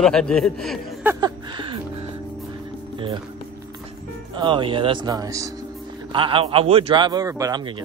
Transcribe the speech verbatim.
what I did. Yeah. Oh yeah, that's nice. I, I I would drive over, but I'm gonna get